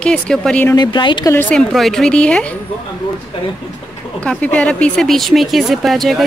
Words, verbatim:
कि इसके ऊपर इन्होंने ब्राइट कलर से एम्ब्रॉयडरी दी है, काफ़ी प्यारा पीस है। बीच में एक ही जिप आ जाएगा।